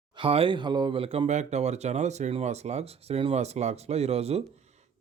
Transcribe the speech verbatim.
hi hello welcome back to our channel Srinivas logs Srinivas లాగ్స్లో ఈరోజు